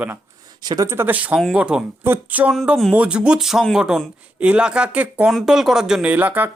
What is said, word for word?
না, সেটা হচ্ছে তাদের সংগঠন, প্রচণ্ড মজবুত সংগঠন। এলাকাকে কন্ট্রোল করার জন্য, এলাকা